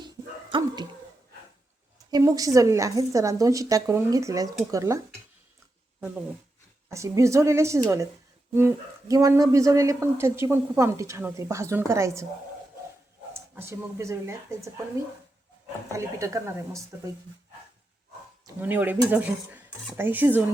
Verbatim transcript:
आमटी. हे मूग शिजवलेले आहेत, जरा दोन शिट्ट्या करून घेतलेल्या आहेत कुकरला. तर बघू असे भिजवलेले शिजवलेत किंवा न भिजवलेले पण त्याची पण खूप आमटी छान होते. भाजून करायचं. असे मूग भिजवलेले आहेत त्याचं पण मी थालीपीठ करणार आहे मस्तपैकी म्हणून एवढे भिजवले. आता हे शिजवून